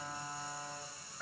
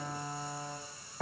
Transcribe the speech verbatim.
(no speech)